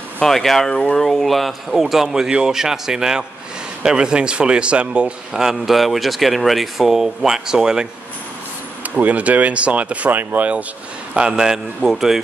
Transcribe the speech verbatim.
Hi Gary, we're all uh, all done with your chassis now. Everything's fully assembled and uh, we're just getting ready for wax oiling. We're going to do inside the frame rails and then we'll do